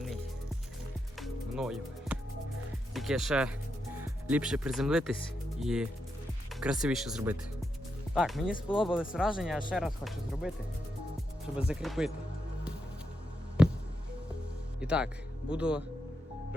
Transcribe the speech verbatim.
мною. Тільки ще ліпше приземлитись і красивіше зробити. Так, мені сподобалось враження, а ще раз хочу зробити, щоб закріпити. І так, буду